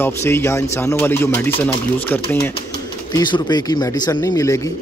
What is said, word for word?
Shop से या इंसानों वाली जो मेडिसिन आप यूज़ करते हैं तीस रुपए की मेडिसिन नहीं मिलेगी।